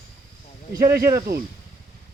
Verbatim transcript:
ইশারা ইশারা তুল।